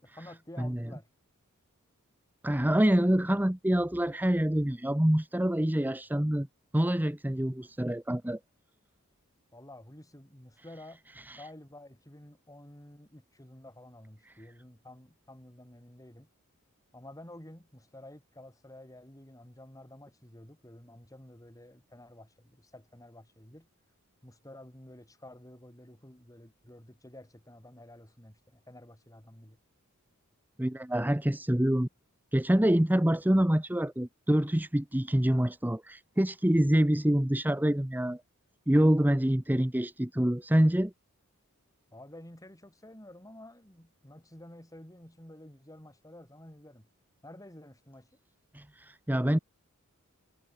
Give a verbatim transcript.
Kanat diye Ben de. aldılar. Aha, aynen öyle kanat diye aldılar her yer dönüyor. Ya bu Muslera da iyice yaşlandı. Ne olacak sence bu Muslera kanka? Valla Hulusi Muslera galiba iki bin on üç yılında falan alınmıştı. Yılın tam tam yıldan emin değilim. Ama ben o gün Muslera ilk Galatasaray'a geldiği gün amcamlarda maç izliyorduk ve benim amcam da böyle Fenerbahçelidir, sert Fenerbahçelidir. Muslera abinin böyle çıkardığı golleri böyle gördükçe gerçekten adam helal olsun demişler. Yani Fenerbahçeli adam gibi. Öyle ya, herkes seviyor onu. Geçen de Inter Barcelona maçı vardı. dört üç bitti ikinci maçta o. Keşke izleyebilseydim, dışarıdaydım ya. İyi oldu bence Inter'in geçtiği turu. Sence? Ama ben Inter'i çok sevmiyorum ama maç izlemeyi sevdiğim için böyle güzel maçları her zaman izlerim. Nerede izlemiştin maçı? Ya ben